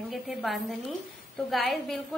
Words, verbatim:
थे बांधनी। तो गाइस बिल्कुल